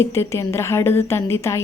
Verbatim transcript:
ಸಿಗ್ತೈತಿ ಅಂದ್ರೆ ಹಡದು ತಂದೆ ತಾಯಿ